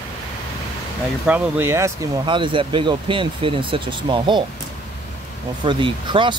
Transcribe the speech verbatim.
Now you're probably asking, well, how does that big old pin fit in such a small hole? Well, for the cross